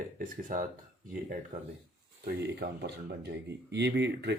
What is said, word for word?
इसके साथ ये ऐड कर दें तो ये इक्यावन परसेंट बन जाएगी। ये भी ट्रिक